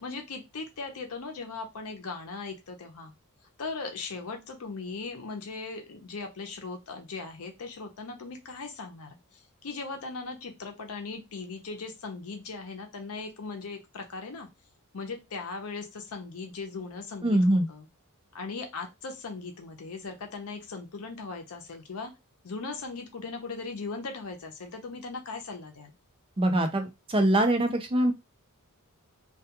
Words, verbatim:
म्हणजे कित्येक त्यात येतं ना, जेव्हा आपण एक गाणं ऐकतो तेव्हा. तर शेवटचं तुम्ही म्हणजे जे आपले श्रोत जे आहेत, त्या श्रोतांना तुम्ही काय सांगणार? की जेव्हा त्यांना ना चित्रपट आणि टीव्हीचे जे संगीत जे आहे ना, त्यांना एक म्हणजे एक प्रकारे ना, म्हणजे त्यावेळेसचं संगीत जे जुनं हं, संगीत हं. होतं आणि आजचं संगीतमध्ये जर का त्यांना एक संतुलन ठेवायचं असेल किंवा जुनं संगीत कुठे ना कुठेतरी जिवंत ठेवायचं असेल, तर तुम्ही त्यांना काय सल्ला द्याल? बघा आता सल्ला देण्यापेक्षा